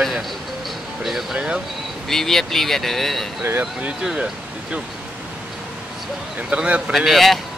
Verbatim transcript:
Привет, привет. Привет, привет. Привет на ютубе. Ютуб. Интернет, привет.